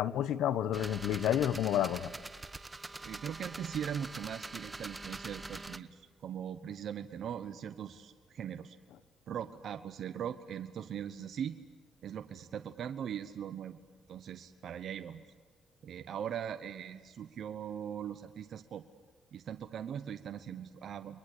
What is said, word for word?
la música, vosotros les influís a ellos o cómo va la cosa? Creo que antes sí era mucho más directa la influencia de Estados Unidos, como precisamente, ¿no? De ciertos géneros. Rock, ah, pues el rock en Estados Unidos es así, es lo que se está tocando y es lo nuevo. Entonces, para allá íbamos. Eh, ahora eh, surgió los artistas pop y están tocando esto y están haciendo esto. Ah, bueno,